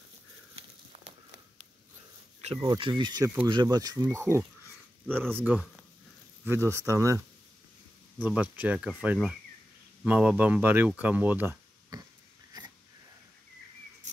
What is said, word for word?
Trzeba oczywiście pogrzebać w mchu. Zaraz go wydostanę. Zobaczcie, jaka fajna mała bambaryłka młoda.